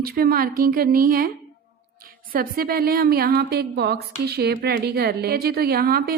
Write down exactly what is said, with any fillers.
Inch पे marking करनी है। सबसे पहले हम यहाँ पे एक बॉक्स की शेप रेडी कर लें जी। तो यहाँ पे